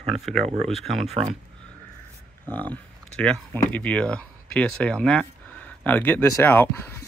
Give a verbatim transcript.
trying to figure out where it was coming from. Um, so yeah, I want to give you a P S A on that. Now to get this out,